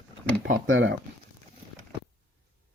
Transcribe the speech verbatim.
and pop that out.